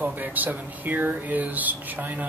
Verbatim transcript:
twelve A X seven here is China.